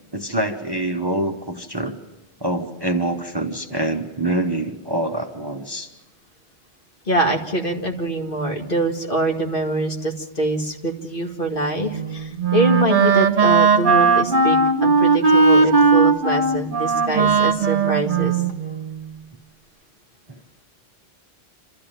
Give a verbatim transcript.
It's like a roller coaster of emotions and learning all at once. Yeah, I couldn't agree more. Those are the memories that stays with you for life. They remind you that uh, the world is big, unpredictable, and full of lessons disguised as surprises.